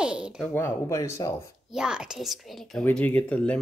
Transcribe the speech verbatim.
Oh wow, all by yourself? Yeah, it tastes really good. And where do you get the lemon?